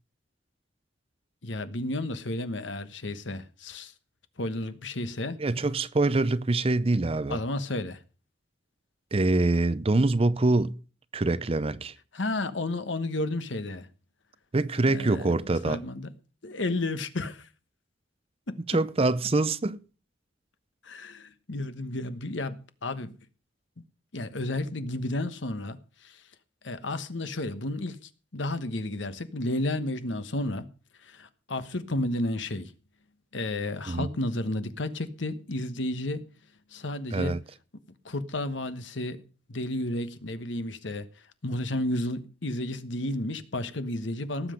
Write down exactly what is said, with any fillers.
Ya bilmiyorum da söyleme eğer şeyse, spoilerlık bir şeyse, Ya çok spoilerlık bir şey değil o abi. zaman söyle. Ee, domuz boku küreklemek. Ha, onu onu gördüm şeyde. Ve kürek yok Ee, ortada. fragmanda. Elle yapıyor. Çok tatsız. Gördüm ya, ya abi, yani özellikle Gibi'den sonra e, aslında şöyle, bunun ilk, daha da geri gidersek bir Leyla ile Mecnun'dan sonra absürt komedi denen şey e, Hı hı. halk nazarında dikkat çekti. İzleyici sadece Evet. Kurtlar Vadisi, Deli Yürek, ne bileyim işte Muhteşem Yüzyıl izleyicisi değilmiş. Başka bir izleyici varmış.